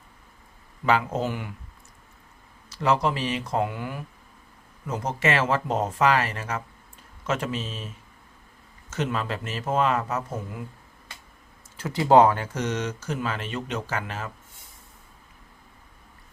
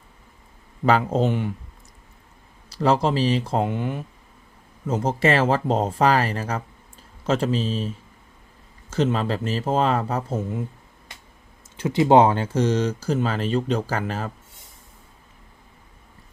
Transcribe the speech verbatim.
บางองค์แล้วก็มีของหลวงพ่อแก้ววัดบ่อฝ้ายนะครับก็จะมีขึ้นมาแบบนี้เพราะว่าพระผงชุดที่บ่อเนี่ยคือขึ้นมาในยุคเดียวกันนะครับ